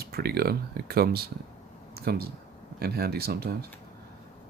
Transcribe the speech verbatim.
It's pretty good. It comes, it comes in handy sometimes.